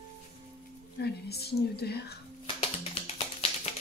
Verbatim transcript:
Allez, les signes d'air.